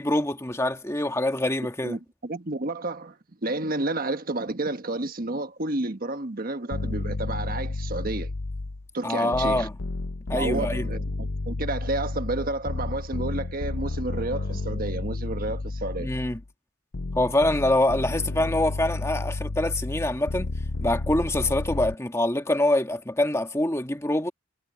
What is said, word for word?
روبوت ومش عارف ايه وحاجات غريبه كده. حاجات مغلقه، لان اللي انا عرفته بعد كده الكواليس ان هو كل البرامج البرنامج بتاعته بيبقى تبع رعايه السعوديه، تركي آل الشيخ. اه ايوه فهو ايوه عشان كده هتلاقي اصلا بقاله ثلاث اربع مواسم بيقول لك ايه، موسم الرياض في السعوديه، موسم الرياض في السعوديه. امم هو فعلا لو لاحظت فعلا ان هو فعلا آ- اخر ثلاث سنين عامه بقى كل مسلسلاته بقت متعلقه ان هو يبقى في مكان مقفول ويجيب روبوت